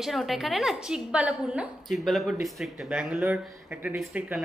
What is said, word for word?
ওটা এখানে না চিকবালাপুর না চিকবালাপুর ডিস্ট্রিক্টে ব্যাঙ্গালোর একটা ডিস্ট্রিক্ট